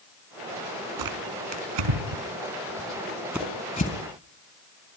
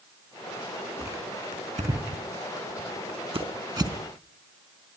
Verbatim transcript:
(no speech)